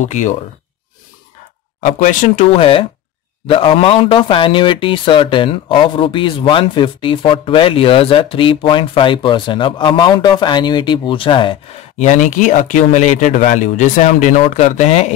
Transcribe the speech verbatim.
की ओर। अब question to है, the amount of annuity certain of rupees one fifty for twelve years eight three point five percent. अब amount of annuity पूछा है, यानी कि अक्यूमुलेटेड वैल्यू, जिसे हम डिनोट करते हैं